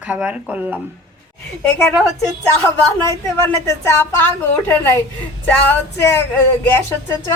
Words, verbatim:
খাবার করলাম। এখানে হচ্ছে চা বানাইতে বানাইতে চা পাগ ওঠে নাই, চা হচ্ছে গ্যাস হচ্ছে